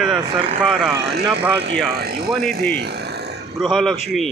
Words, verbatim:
ಸರ್ಕಾರ ಅನ್ನಭಾಗ್ಯ ಯುವ ನಿಧಿ ಗೃಹಲಕ್ಷ್ಮಿ